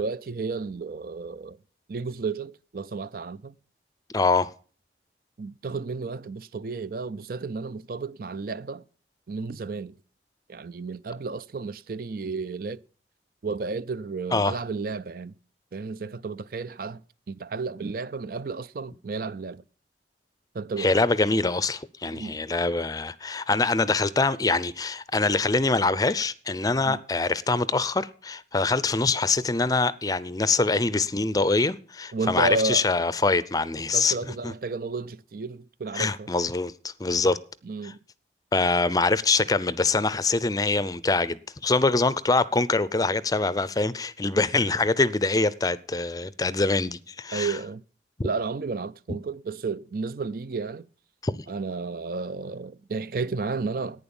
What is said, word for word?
دلوقتي هي ليج اوف ليجند، لو سمعت عنها. اه بتاخد مني وقت مش طبيعي بقى، وبالذات ان انا مرتبط مع اللعبه من زمان، يعني من قبل اصلا ما اشتري لاب وابقى قادر اه العب اللعبه يعني. فاهم ازاي؟ فانت متخيل حد متعلق باللعبه من قبل اصلا ما يلعب اللعبه. فانت هي لعبة بتخش. جميلة أصلا، يعني هي لعبة. أنا أنا دخلتها يعني. أنا اللي خلاني ما ألعبهاش إن أنا عرفتها متأخر، فدخلت في النص حسيت إن أنا يعني الناس سبقاني بسنين ضوئية، وانت فما عرفتش أفايت مع وفي نفس الناس. الوقت ده محتاجه نولوجي كتير تكون عارفها. مظبوط بالظبط. امم فما عرفتش أكمل، بس أنا حسيت إن هي ممتعة جدا، خصوصا بقى زمان كنت بلعب كونكر وكده، حاجات شبه بقى، فاهم؟ الب- الحاجات البدائية بتاعت بتاعت زمان دي. ايوه أيوة. لا انا عمري ما لعبت كونكر، بس بالنسبه لليجي يعني انا يعني حكايتي معاه ان انا